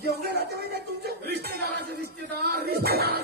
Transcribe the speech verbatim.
घेऊन गेला ते तुमचे रिश्तेदाराचे रिश्तेदार रिश्तेदार